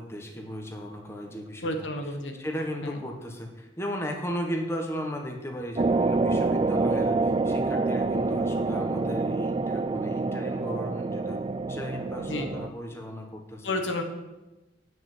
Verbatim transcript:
দেশকে পরিচালনা করার যে বিষয়টা, পরিচালনা করে, জি। সেটা কিন্তু হুম। করতেছে। যেমন এখনো কিন্তু আসলে আমরা দেখতে পাই যে বিভিন্ন বিশ্ববিদ্যালয়ের শিক্ষার্থীরা কিন্তু আসলে আমাদের ইন্টার মানে ইন্টারিম গভর্নমেন্ট যেটা, সেটা কিন্তু জি। আসলে তারা পরিচালনা করতেছে। পরিচালনা